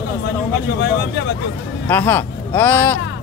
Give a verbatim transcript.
Aha. Uh,